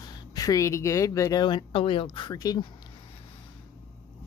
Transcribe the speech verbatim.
pretty good, but a little crooked.